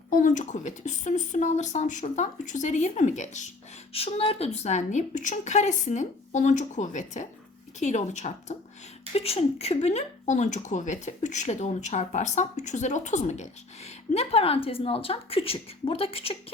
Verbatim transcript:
onuncu kuvveti üstün üstüne alırsam şuradan üç üzeri yirmi mi gelir? Şunları da düzenleyeyim. üçün karesinin onuncu kuvveti. iki ile onu çarptım. üçün kübünün onuncu kuvveti. üç ile de onu çarparsam üç üzeri otuz mu gelir? Ne parantezini alacağım? Küçük. Burada küçük